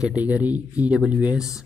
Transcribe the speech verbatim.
category E W S